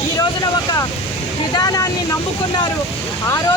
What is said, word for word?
ఈ రోజున ఒక విధానాన్ని నమ్ముకున్నారు. ఆ రోజు